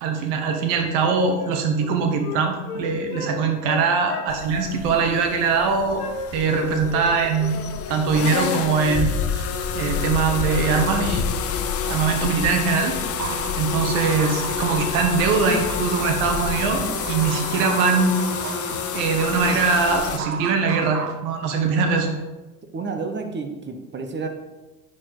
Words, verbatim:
Al final, al fin y al cabo, lo sentí como que Trump le, le sacó en cara a Zelensky toda la ayuda que le ha dado, eh, representada en tanto dinero como en eh, temas de armas y armamento militar en general. Entonces, es como que está en deuda incluso con Estados Unidos y ni siquiera van eh, de una manera positiva en la guerra. No, no sé qué opinas de eso. Una deuda que, que pareciera